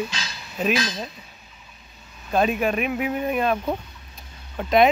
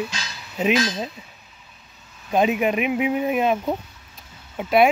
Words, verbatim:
rim है, गाड़ी का रिम भी मिलेगा आपको और टायर